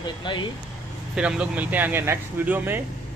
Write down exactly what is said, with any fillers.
इतना ही, फिर हम लोग मिलते हैं आगे नेक्स्ट वीडियो में।